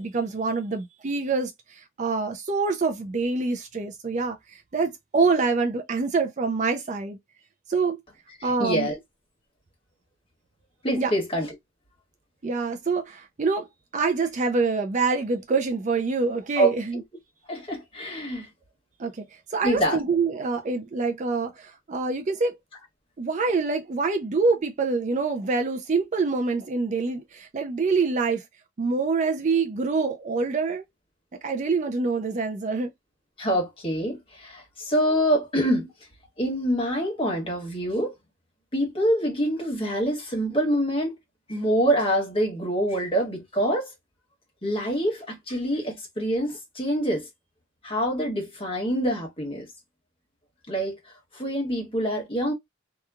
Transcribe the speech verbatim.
becomes one of the biggest uh, source of daily stress. So yeah, that's all I want to answer from my side. So um Yes. Please, yeah, please continue. yeah, so you know, I just have a very good question for you, okay? Okay. Okay, so I Please was ask. thinking uh, it like uh, uh you can say, why like why do people, you know, value simple moments in daily, like daily life, more as we grow older? Like I really want to know this answer. Okay. So, in my point of view, people begin to value simple moment more as they grow older because life actually experience changes how they define the happiness. Like when people are young,